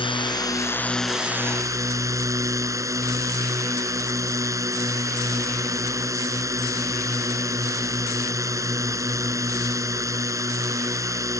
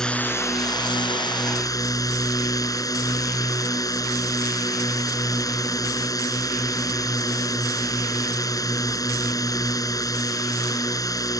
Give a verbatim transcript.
(no speech)